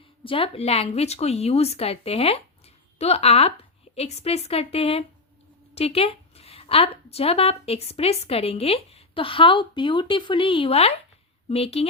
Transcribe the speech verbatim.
जब लैंग्वेज को यूज़ करते हैं तो आप एक्सप्रेस करते हैं, ठीक है। अब जब आप एक्सप्रेस करेंगे तो how beautifully you are making